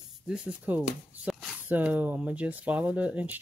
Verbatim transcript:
this is cool. So, so I'm gonna just follow the instructions.